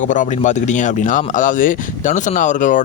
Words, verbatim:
போகிறோம் அப்படின்னு பார்த்துக்கிட்டிங்க அப்படின்னா, அதாவது தனுஷ் அண்ணா அவர்களோட